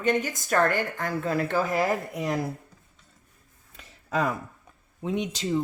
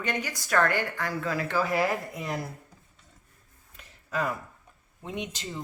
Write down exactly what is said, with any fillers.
We're going to get started. I'm going to go ahead and um, we need to